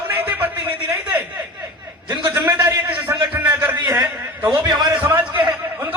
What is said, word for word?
नहीं थे, प्रतिनिधि नहीं थे, जिनको जिम्मेदारी किसी संगठन ने अगर दी है तो वो भी हमारे समाज के हैं।